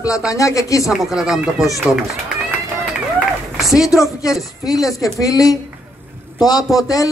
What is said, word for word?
Πλατανιά και εκεί σαμοκρατάμε το ποσοστό μας. Σύντροφοι και φίλες και φίλοι, το αποτέλεσμα